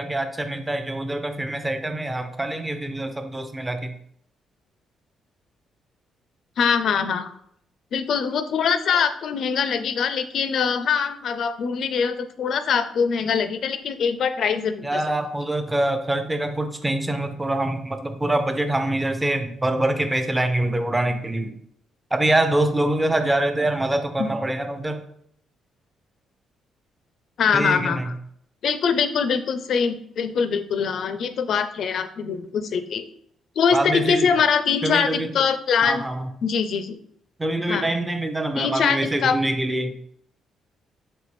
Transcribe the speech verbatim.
के अच्छा मिलता है, जो उधर का फेमस आइटम है, हम खा लेंगे फिर उधर सब दोस्त मिला के। हाँ हाँ हाँ, बिल्कुल। वो थोड़ा सा आपको महंगा लगेगा, लेकिन अ, हाँ, अब आप घूमने गए हो तो थोड़ा सा आपको महंगा लगेगा, लेकिन एक बार ट्राई जरूर कर यार सकते आप उधर का खर्चे का कुछ टेंशन मत करो, हम मतलब पूरा बजट हम इधर से भर भर के पैसे लाएंगे उधर उड़ाने के लिए। अभी यार दोस्त लोगों के साथ जा रहे हो तो यार मजा तो करना हो। पड़ेगा ना उधर। हाँ सही है हाँ कि हाँ नहीं? हाँ, बिल्कुल बिल्कुल बिल्कुल सही। बिल्कुल बिल्कुल, हाँ, ये तो बात है, आपने बिल्कुल सही कही। तो इस बाद में तरीके फिर से हमारा तीन कभी चार दिन कभी तो का हाँ प्लान। हाँ हाँ, जी जी जी। कभी कभी हाँ, टाइम नहीं मिलता ना तीन भाभी चार दिन वैसे का। घूमने के लिए।